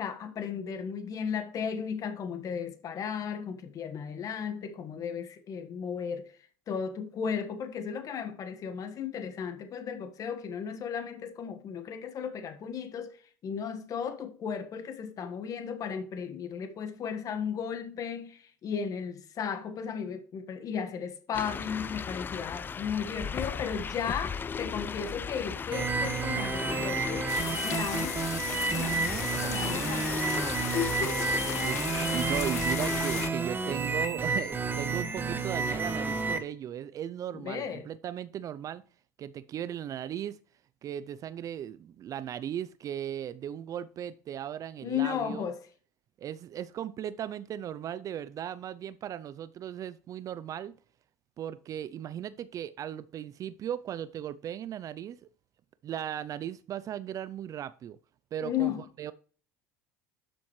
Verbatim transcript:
aprender muy bien la técnica, cómo te debes parar, con qué pierna adelante, cómo debes eh, mover todo tu cuerpo, porque eso es lo que me pareció más interesante pues del boxeo, que uno no solamente es como, uno cree que es solo pegar puñitos, y no, es todo tu cuerpo el que se está moviendo para imprimirle pues fuerza a un golpe, y en el saco pues a mí me, me, y hacer sparring me parecía muy divertido, pero ya te confieso que que yo tengo, tengo un poquito dañada la nariz por ello, es, es normal, ¿Ve? completamente normal que te quiebre la nariz, que te sangre la nariz, que de un golpe te abran el labio. No, José. Es, es completamente normal, de verdad, más bien para nosotros es muy normal, porque imagínate que al principio cuando te golpeen en la nariz, la nariz va a sangrar muy rápido, pero no. conforme